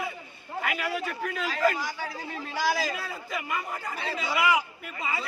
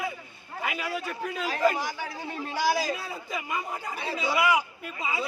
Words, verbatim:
ఆయన చెప్పిండు మా మాట